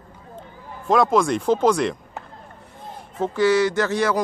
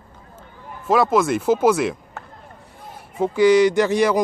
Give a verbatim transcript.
Faut la poser, il faut poser. Il faut que derrière on